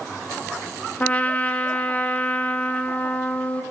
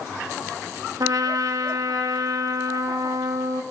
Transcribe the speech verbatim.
(no speech)